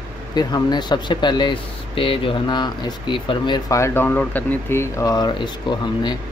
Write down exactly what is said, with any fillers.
फिर हमने सबसे पहले इस पे जो है ना इसकी फर्मवेयर फाइल डाउनलोड करनी थी और इसको हमने